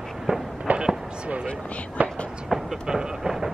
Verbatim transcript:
Slowly.